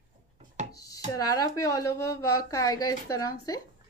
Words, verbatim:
शरारा पे all over work आएगा इस तरह से।